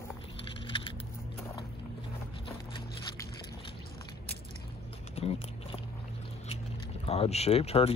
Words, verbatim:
Odd shaped, hard to